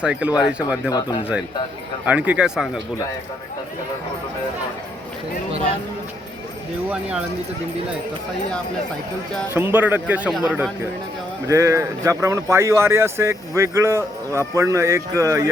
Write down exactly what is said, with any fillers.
Cycle वारीच्या माध्यमातून जाईल. आणखी काय सांगाल, बोला. देऊ आणि आळंदीच्या दिंडीला आहे तसाही आपल्या सायकलच्या शंभर टक्के शंभर टक्के म्हणजे ज्याप्रमाणे पायी वारी असं एक वेगळं आपण एक